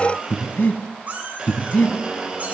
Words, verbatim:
(no speech)